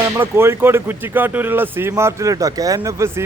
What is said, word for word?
നമ്മുടെ കോഴിക്കോട് കുറ്റിക്കാട്ടൂരുള്ള സി മാർട്ടിൽ കേട്ടോ, K N F C